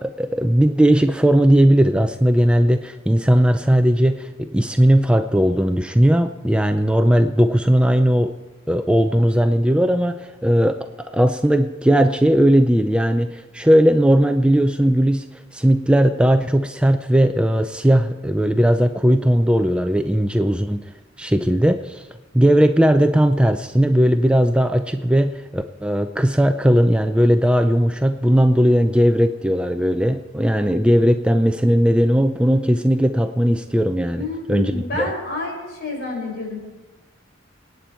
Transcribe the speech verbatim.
Bir değişik formu diyebiliriz. Aslında genelde insanlar sadece isminin farklı olduğunu düşünüyor. Yani normal dokusunun aynı o- e, olduğunu zannediyorlar ama e, aslında gerçeği öyle değil. Yani şöyle normal biliyorsun Gülis simitler daha çok sert ve e, siyah e, böyle biraz daha koyu tonda oluyorlar ve ince uzun şekilde. Gevrekler de tam tersine böyle biraz daha açık ve e, e, kısa kalın yani böyle daha yumuşak. Bundan dolayı yani gevrek diyorlar böyle. Yani gevrek denmesinin nedeni o. Bunu kesinlikle tatmanı istiyorum yani Hmm, öncelikle. ben aynı şey zannediyordum.